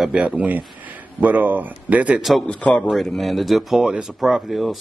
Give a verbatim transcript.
I'll be out to win. But uh, that's that Tokeless carburetor, man. They just poured. It's a property of